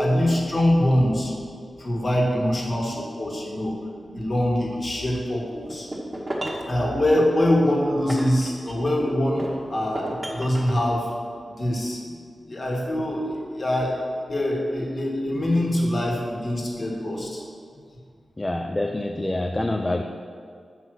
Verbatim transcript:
I believe strong bonds provide emotional support, you know, belonging, shared purpose. Uh, where where one loses or when one uh, doesn't have this, I feel yeah, the, the, the, the meaning to life begins to get lost. Yeah, definitely. I kind of